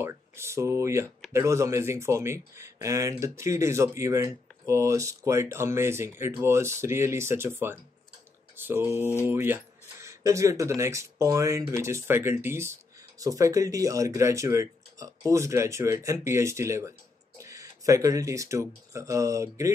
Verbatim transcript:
So yeah, that was amazing for me, and the three days of event was quite amazing. It was really such a fun. So yeah, let's get to the next point, which is faculties. So faculty are graduate, uh, postgraduate and PhD level. Faculties took uh, great